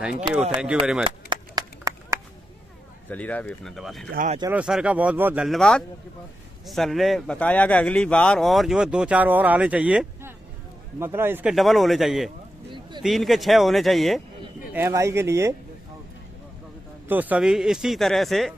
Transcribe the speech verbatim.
Thank you, thank you very much. चल ही रहा है अपना दबा ले। हाँ चलो सर का बहुत बहुत धन्यवाद। सर ने बताया कि अगली बार और जो है दो चार और आने चाहिए, मतलब इसके डबल होने चाहिए, तीन के छह होने चाहिए एम आई के लिए। तो सभी इसी तरह से